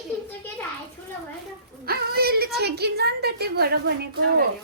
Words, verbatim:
छेकिन्छ नि त त्यो भएर बनेको